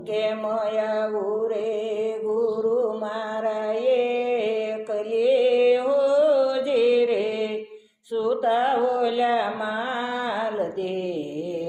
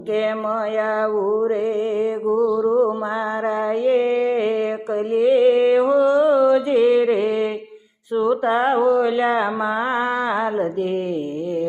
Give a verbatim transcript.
કેમ આવું રે ગુરુ મારા એકલી હોજી રે સુતા ઓલા માલ દે